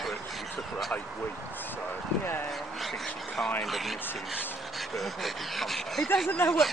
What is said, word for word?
but we took her at eight weeks, so yeah. I think she kind of misses the body contact. He doesn't know what